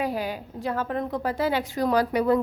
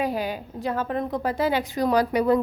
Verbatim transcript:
है, जहाँ पर उनको पता है नेक्स्ट फ्यू मंथ में वो